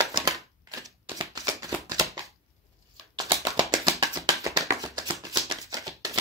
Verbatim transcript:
(no speech)